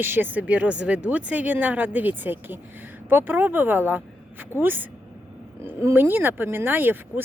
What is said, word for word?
Ще собі розведу цей виноград. Дивіться, який. Попробувала, вкус, мені напоминає вкус